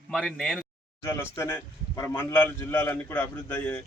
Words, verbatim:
మరి నేను వస్తేనే మన మండలాలు జిల్లాలన్నీ కూడా అభివృద్ధి అయ్యే